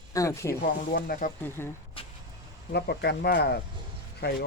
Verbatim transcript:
เป็นสีทองล้วนนะครับรับประกันว่าไข่